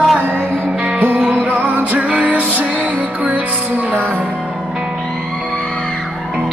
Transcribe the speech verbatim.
Hold on to your secrets tonight.